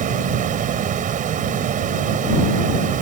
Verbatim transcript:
(no speech)